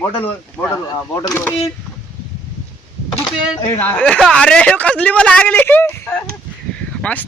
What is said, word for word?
bottle bottle bottle अरे कसली मला लागली मस्त